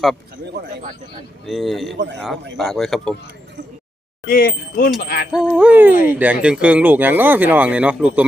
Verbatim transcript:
ครับนี่เอาฝากไว้ครับผมเอ้งุ่นบาดแดงจึงเครื่องลูกอย่างเนาะพี่น้องนี่เนาะลูกตัว